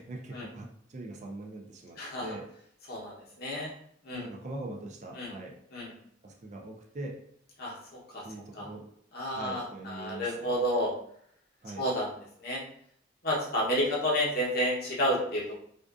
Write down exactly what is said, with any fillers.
ね、結構、はい。がっちょりがさんまいになってしまって、そうなんですね。うん。なんか細々とした、うん、はい、うん。タスクが多くてあ、そうかっていうそうか。ところはい、ああ、になりなるますね。ほど。はい。そうなんですね。まあ、ちょっとアメリカとね、全然違うっていうと